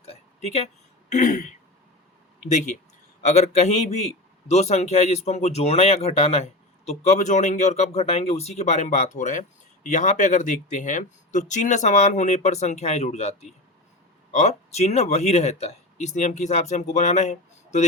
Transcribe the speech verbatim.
सकता है। ठीक है, देखिए अगर कहीं भी दो संख्या है जिसको हमको जोड़ना या घटाना है तो कब जोड़ेंगे और कब घटाएंगे उसी के बारे में बात हो रहा है। यहाँ पे अगर देखते हैं तो चिन्ह समान होने पर संख्याएं जुड़ जाती है और चिन्ह वही रहता है। इस नियम के हिसाब से हमको बनाना है। तो